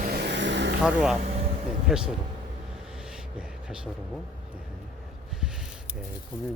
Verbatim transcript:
바로 앞 예, 벨소로 예, 벨소로 예, 예, 보면